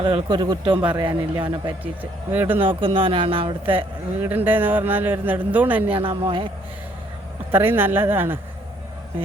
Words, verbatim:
ആളുകൾക്കൊരു കുറ്റവും പറയാനില്ല അവനെ പറ്റിയിട്ട്. വീട് നോക്കുന്നവനാണ്, അവിടുത്തെ വീടിൻ്റെ എന്ന് പറഞ്ഞാൽ ഒരു നെടുന്തൂൺ തന്നെയാണ് ആ മോയെ. അത്രയും നല്ലതാണ്.